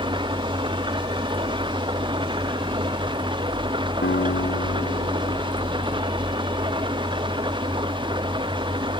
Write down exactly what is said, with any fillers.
(no speech)